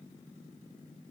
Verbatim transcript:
(no speech)